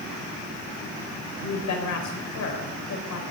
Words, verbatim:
You'd let her ask her,